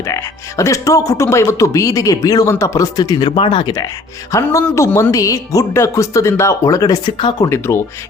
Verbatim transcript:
ಇದೆ. ಅದೆಷ್ಟೋ ಕುಟುಂಬ ಇವತ್ತು ಬೀದಿಗೆ ಬೀಳುವಂತ ಪರಿಸ್ಥಿತಿ ನಿರ್ಮಾಣ ಆಗಿದೆ. ಹನ್ನೊಂದು ಮಂದಿ ಗುಡ್ಡ ಕುಸಿತದಿಂದ ಒಳಗಡೆ ಸಿಕ್ಕಾಕೊಂಡಿದ್ರು.